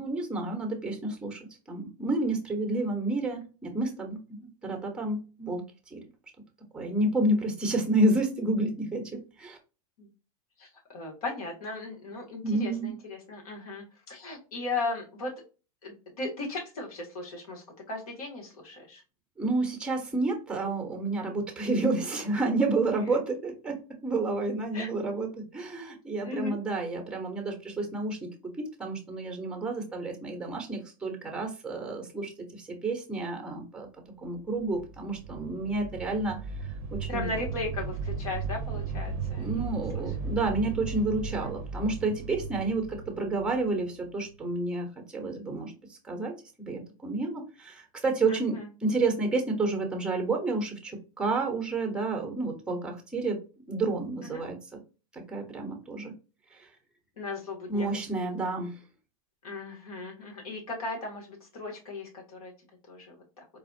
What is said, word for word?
Ну, не знаю, надо песню слушать. Там "Мы в несправедливом мире". Нет, "Мы с тобой". Тра-та-там, "Волки в тире". Что-то такое. Не помню, прости, щас наизусть, гуглить не хочу. Э, понятно. М, ну, интересно Мгм. интересно. Мгм. И, э, вот, э, ты ты часто вообще слушаешь музыку? Ты каждый день её слушаешь? Ну, сейчас нет, а, у меня работа появилась, а не было работы. Была война, не было работы. Я прямо, Мгм. да, я прямо мне даже пришлось наушники купить, потому что, ну, я же не могла заставлять моих домашних столько раз, э, слушать эти все песни, а, по по такому кругу, потому что меня это реально Прям на очень реплей как бы включаешь, да, получается, и Ну слушаешь? да, меня это очень выручало, потому что эти песни, они вот как-то проговаривали всё то, что мне хотелось бы, может быть, сказать, если бы я так умела. Кстати, очень Мгм. интересная песня тоже в этом же альбоме у Шевчука уже, да, ну, вот в "Волках в тире", "Дрон" Мгм. называется. Такая прямо тоже На злобу дня. мощная, да. Мгм, мгм. И какая-то, может быть, строчка есть, которая тебя тоже вот так вот